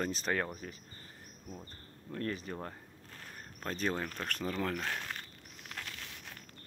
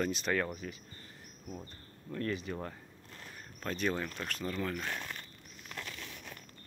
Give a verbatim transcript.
Не стояла здесь. Вот. Ну, есть дела. Поделаем, так что нормально.